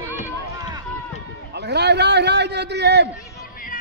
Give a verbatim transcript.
Ale hraj, hraj, hraj, nedriem!